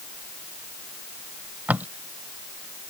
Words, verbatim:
(no speech)